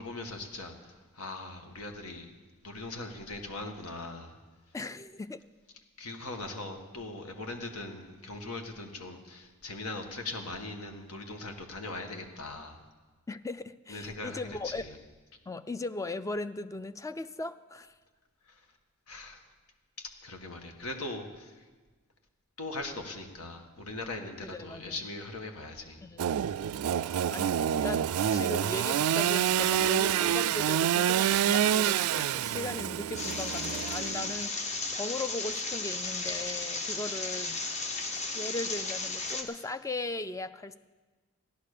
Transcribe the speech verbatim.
보면서 진짜 아 우리 아들이 놀이동산을 굉장히 좋아하는구나. 귀국하고 나서 또 에버랜드든 경주월드든 좀 재미난 어트랙션 많이 있는 놀이동산을 또 다녀와야 되겠다. 는 생각을 이제 하게 뭐, 에, 됐지. 어, 이제 뭐 에버랜드 눈에 차겠어? 그러게 말이야. 그래도 또 갈 수는 없으니까 우리나라에 있는 그래, 데라도 맞아. 열심히 활용해 봐야지. 응. 아니, 난 지금 얘기 듣다 보니까 막 너무 공감되더니 생각이 많아졌어. 시간이 이렇게 금방 갔네. 아니, 나는 더 물어보고 싶은 게 있는데, 그거를 예를 들면 뭐 좀 더 싸게 예약할